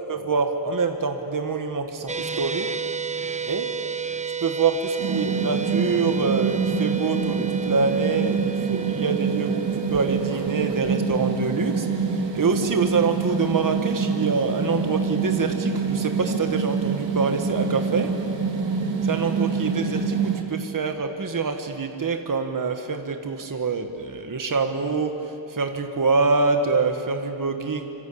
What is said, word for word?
Je peux voir en même temps des monuments qui sont historiques et je peux voir tout ce qui est nature, euh, il fait beau tout, toute l'année, il y a des lieux où tu peux aller dîner, des restaurants de luxe. Et aussi aux alentours de Marrakech, il y a un endroit qui est désertique, je ne sais pas si tu as déjà entendu parler, c'est un café. C'est un endroit qui est désertique où tu peux faire plusieurs activités comme faire des tours sur le chameau, faire du quad, faire du buggy.